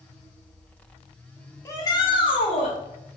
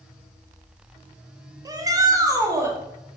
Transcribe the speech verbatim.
No